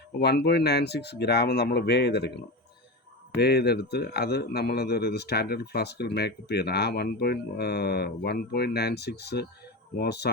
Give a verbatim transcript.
One point nine six gram നമ്മൾ വേ ചെയ്തെടുക്കണം. വേ ചെയ്തെടുത്ത് അത് നമ്മളെന്ത് പറയുന്നത് സ്റ്റാൻഡേർഡ് ഫ്ലാസ്കിൽ മേക്കപ്പ് ചെയ്യണം. ആ one point one point nine six Moosa